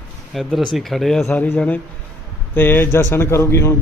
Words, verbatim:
ਇੱਧਰ ਅਸੀਂ ਖੜੇ ਆ ਸਾਰੇ ਜਣੇ ਤੇ ਜਸ਼ਨ ਕਰੂਗੀ ਹੁਣ